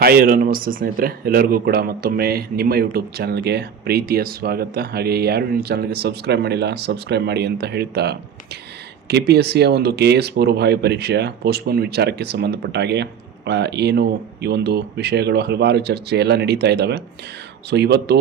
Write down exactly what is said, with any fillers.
Hi hello ನಮಸ್ತೆ ಸ್ನೇಹಿತರೆ, ಎಲ್ಲರಿಗೂ ಕೂಡ ಮತ್ತೊಮ್ಮೆ ನಿಮ್ಮ ಯೂಟ್ಯೂಬ್ ಚಾನಲ್ಗೆ ಪ್ರೀತಿಯ ಸ್ವಾಗತ. ಹಾಗೆ ಯಾರು ನಿಮ್ಮ ಚಾನಲ್ಗೆ ಸಬ್ಸ್ಕ್ರೈಬ್ ಮಾಡಿಲ್ಲ ಸಬ್ಸ್ಕ್ರೈಬ್ ಮಾಡಿ ಅಂತ ಹೇಳ್ತಾ, ಕೆ ಪಿ ಎಸ್ ಸಿಯ ಒಂದು ಕೆ ಎಸ್ ಪೂರ್ವಭಾವಿ ಪರೀಕ್ಷೆಯ ಪೋಸ್ಟ್ಪೋನ್ ವಿಚಾರಕ್ಕೆ ಸಂಬಂಧಪಟ್ಟ ಹಾಗೆ ಏನು ಈ ಒಂದು ವಿಷಯಗಳು ಹಲವಾರು ಚರ್ಚೆ ಎಲ್ಲ ನಡೀತಾ ಇದ್ದಾವೆ. ಸೊ ಇವತ್ತು